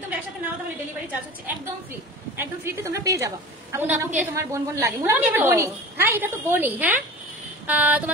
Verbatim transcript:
তোমরা একসাথে নাও তাহলে ডেলিভারি চার্জ হচ্ছে একদম ফ্রি, একদম ফ্রিতে তোমরা পেয়ে যাবে। আর তোমার বোন বোন লাগে, মনে হয় বনি। হ্যাঁ এটা তো বনি। হ্যাঁ তোমার